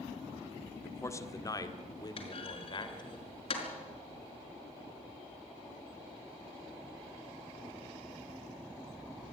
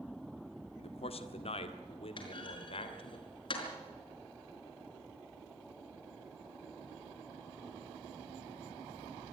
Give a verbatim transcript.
In the course of the night, wind had blown back to them.